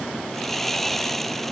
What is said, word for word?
(no speech)